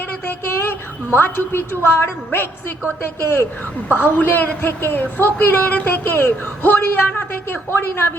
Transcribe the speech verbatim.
থেকে Machu Picchu আর Mexico থেকে, বাউলের থেকে, ফকিরের থেকে, হরিয়ানা থেকে হরিনাবি